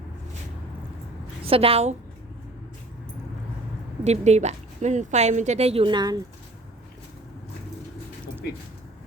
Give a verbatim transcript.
สะเดาดิบๆอ่ะมันไฟมันจะได้อยู่นานผมปิด